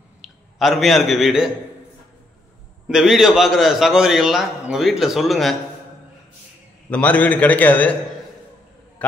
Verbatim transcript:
அருமையாக இருக்குது வீடு. இந்த வீடியோ பார்க்குற சகோதரிகள்லாம் உங்கள் வீட்டில் சொல்லுங்கள், இந்த மாதிரி வீடு கிடைக்காது.